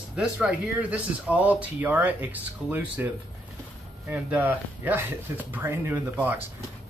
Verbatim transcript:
This right here, this is all Tiara exclusive. And uh, yeah, it's brand new in the box.